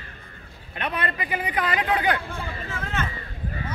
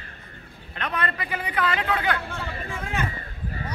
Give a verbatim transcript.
എടാ മാറിപ്പിക്കൽ നീ കാലം കൊടുക്ക